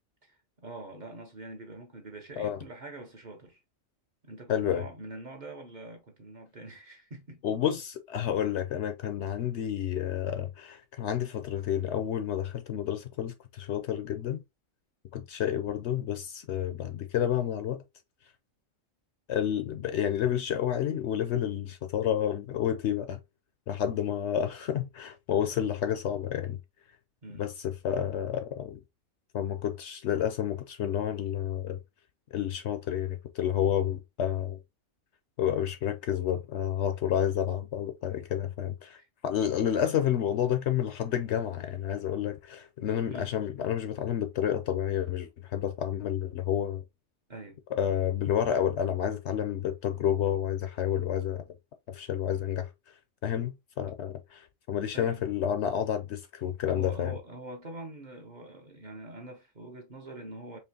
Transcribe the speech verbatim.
اه لا، انا اقصد يعني بيبقى ممكن بيبقى شقي اه وكل حاجة بس شاطر. انت كنت حلو أوي. نوع من النوع ده ولا كنت من النوع التاني؟ وبص هقول لك انا كان عندي آه، كان عندي فترتين. اول ما دخلت المدرسه خالص كنت شاطر جدا وكنت شقي برضه، بس آه، بعد كده بقى مع الوقت ال... يعني ليفل الشقاوة عالي وليفل الشطاره وطي بقى لحد ما ما وصل لحاجه صعبه يعني. مم. بس ف فما كنتش للاسف ما كنتش من النوع ال- الشاطر يعني. كنت اللي هو ببقى, ببقى مش مركز، ببقى على طول عايز العب ببقى كده فاهم. للأسف الموضوع ده كمل لحد الجامعة. يعني عايز أقول لك إن أنا مم. عشان أنا مش بتعلم بالطريقة الطبيعية، مش بحب أتعامل اللي هو ايوه. آه، بالورقة والقلم. عايز أتعلم بالتجربة وعايز أحاول وعايز أفشل وعايز أنجح فاهم. ف... فماليش أنا ايوه. في اللي أنا أقعد على الديسك والكلام هو ده هو فاهم. هو طبعا، هو يعني انا في وجهة نظري ان هو